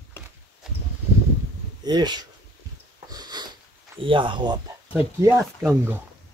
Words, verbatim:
És ja, hopp. Să chiască încă.